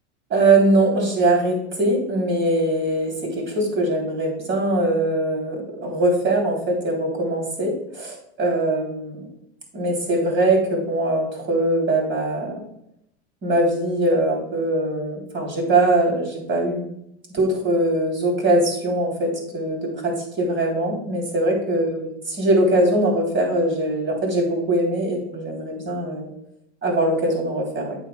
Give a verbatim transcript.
Heu, non, j'ai arrêté, mais c'est quelque chose que j'aimerais bien, heu, refaire en fait et recommencer. Hem, mais c'est vrai que bon, entre, bah, ma ma vie, heu, un peu, heu, enfin j'ai pas j'ai pas eu d'autres, heu, occasions en fait de de pratiquer vraiment. Mais c'est vrai que si j'ai l'occasion d'en refaire, heu, j'ai en fait j'ai beaucoup aimé et donc j'aimerais bien, heu, avoir l'occasion d'en refaire, ouais.